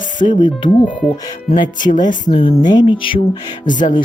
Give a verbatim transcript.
сили духу над тілесною неміччю залишилися